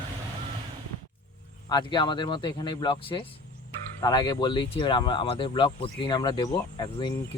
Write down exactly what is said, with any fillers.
আজকে আমাদের মতো এখানেই ব্লগ শেষ। তার আগে বলে দিচ্ছি এবার আমরা আমাদের ব্লগ প্রতিদিন আমরা দেবো, একদিন